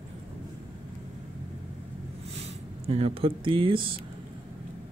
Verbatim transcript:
I'm going to put these